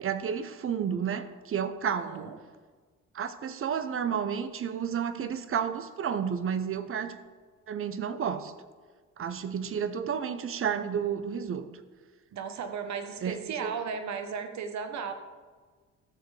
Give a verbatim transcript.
é aquele fundo, né? Que é o caldo. As pessoas normalmente usam aqueles caldos prontos, mas eu particularmente não gosto. Acho que tira totalmente o charme do, do risoto. Dá um sabor mais especial, é, né? Mais artesanal.